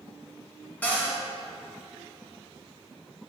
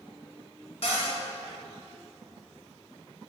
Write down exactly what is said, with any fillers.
(no speech)